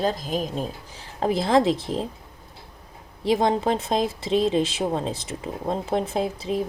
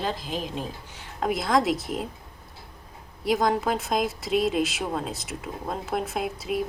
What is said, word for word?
है या नहीं। अब यहाँ देखिए ये one point five three ratio one is to to, one point five three